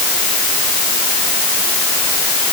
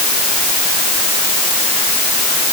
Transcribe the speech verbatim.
(no speech)